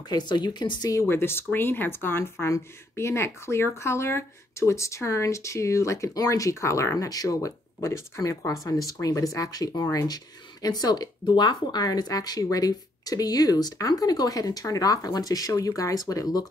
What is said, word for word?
Okay, so you can see where the screen has gone from being that clear color to it's turned to like an orangey color. I'm not sure what, what it's coming across on the screen, but it's actually orange. And so the waffle iron is actually ready to be used. I'm going to go ahead and turn it off. I wanted to show you guys what it looked